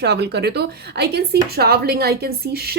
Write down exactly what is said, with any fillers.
travel कर रहे हो तो I can see traveling, I can see